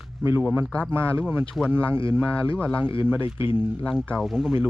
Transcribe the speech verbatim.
ไม่รู้ว่ามันกลับมาหรือว่ามันชวนรังอื่นมาหรือว่ารังอื่นมาได้กลิ่นรังเก่าผมก็ไม่รู้